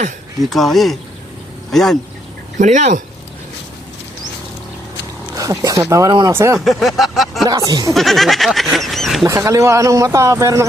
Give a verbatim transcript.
Di kaya eh. Ayan. Malinaw. Natawa naman ako sa'yo. Nakasi. Nakakaliwa ng mata pero